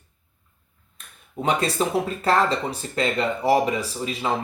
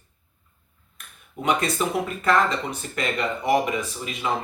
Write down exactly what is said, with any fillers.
Uma questão complicada quando se pega obras originalmente